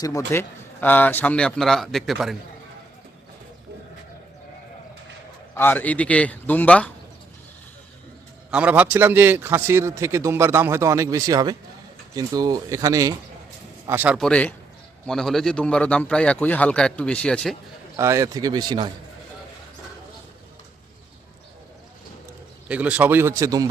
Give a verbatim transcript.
এর মধ্যে সামনে আপনারা দেখতে পারেন। আর এইদিকে দুম্বা, আমরা ভাবছিলাম যে খাসির থেকে দুম্বার দাম হয়তো অনেক বেশি হবে, কিন্তু এখানে আসার পরে মনে হলো যে দুম্বারও দাম প্রায় একই, হালকা একটু বেশি আছে, এর থেকে বেশি নয়। এগুলো সবই হচ্ছে দুম্বা।